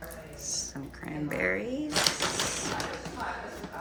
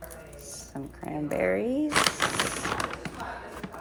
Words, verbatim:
Some cranberries.